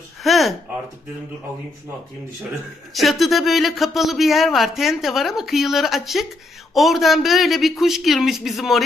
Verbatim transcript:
He. Artık dedim dur alayım şunu atayım dışarı. Çatıda böyle kapalı bir yer var. Tente var ama kıyıları açık. Oradan böyle bir kuş girmiş bizim oraya.